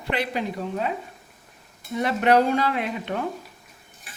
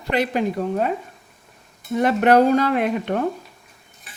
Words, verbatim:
Fry பண்ணிக்கோங்க. நல்லா ப்ரௌனாக வேகட்டும்.